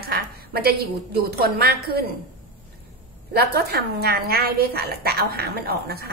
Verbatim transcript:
นะคะมันจะอยู่อยู่ทนมากขึ้นแล้วก็ทำงานง่ายด้วยค่ะแต่เอาหางมันออกนะคะ